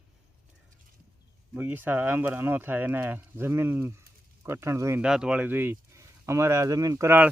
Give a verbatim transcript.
બગીચા આંબા ન થાય એને જમીન કઠણ જોઈને દાંત વાળી જોઈ. અમારે આ જમીન કરાળ